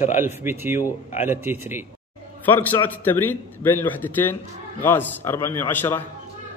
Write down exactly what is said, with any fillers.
ألف بي تي يو على تي ثري. فرق سرعة التبريد بين الوحدتين: غاز أربعمئة وعشرة